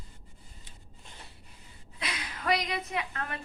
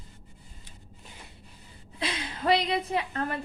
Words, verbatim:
হয়ে গেছে আমাদের